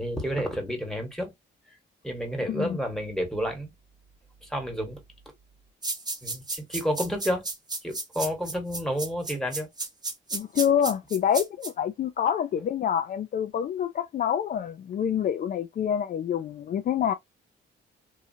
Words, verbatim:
thì chị có thể chuẩn bị từ ngày hôm trước, thì mình có thể ướp và mình để tủ lạnh, sau mình dùng. Chị, chị có công thức chưa? Chị có công thức nấu thịt rán chưa? Chưa, thì đấy chính vì vậy chưa có nên chị mới nhờ em tư vấn cái cách nấu, nguyên liệu này kia này dùng như thế nào.